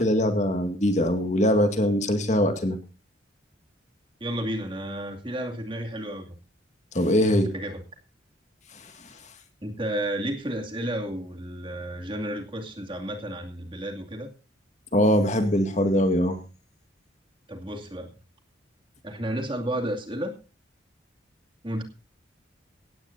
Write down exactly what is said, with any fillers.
كده لعبة جديدة أو لعبة كده نسلي فيها وقتنا. يلا بينا، انا في لعبه في دماغي حلوه قوي. طب إيه هي؟ هتعجبك. انت ليك في الاسئله والجنرال كويستشنز عامه عن البلاد وكده. آه بحب الحوار ده أوي آه. طب بص بقى، احنا هنسال بعض اسئله ون-